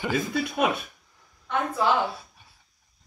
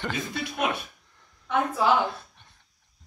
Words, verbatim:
Isn't it hot? I'm hot.